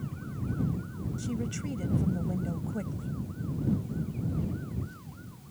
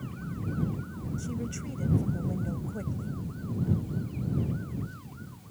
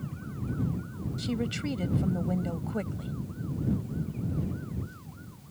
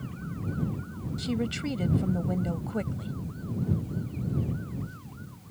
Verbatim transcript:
She retreated from the window quickly.